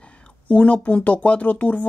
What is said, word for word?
uno punto cuatro turbo